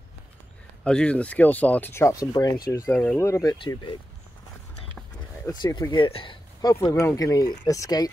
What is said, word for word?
I was using the skill saw to chop some branches that were a little bit too big. All right, let's see if we get, hopefully we don't get any escape